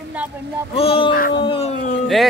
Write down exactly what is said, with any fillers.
Oh. Eh.